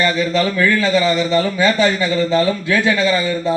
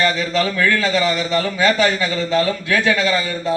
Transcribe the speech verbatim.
இருந்தாலும் எழில் நகராக இருந்தாலும் நேதாஜி நகர் இருந்தாலும் ஜே ஜே நகராக இருந்தாலும்